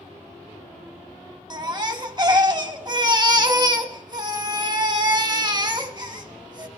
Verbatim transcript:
(no speech)